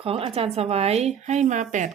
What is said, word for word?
ของอาจารย์สวัยให้มาแปด